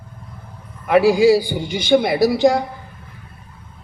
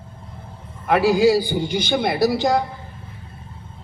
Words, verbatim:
आणि हे सुरजिशा मॅडमच्या